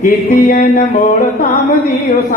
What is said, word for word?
ਕੀਤੀ ਐ ਨਮੋਲ ਧਾਮ ਦੀ